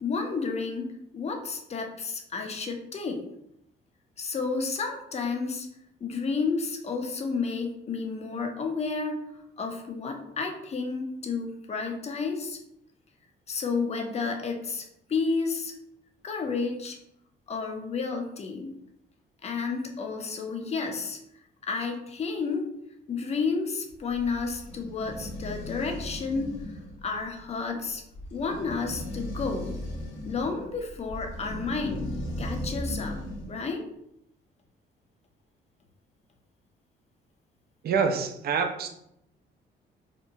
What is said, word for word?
wondering what steps I should take. So sometimes dreams also make me more aware of what I think to prioritize. So whether it's peace, courage, or reality. And also, yes, I think dreams point us towards the direction our hearts want us to go long before our mind catches up, right? Yes, apps